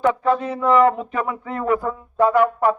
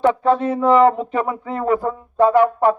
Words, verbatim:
तत्कालीन मुख्यमंत्री वसंतदादा पाटील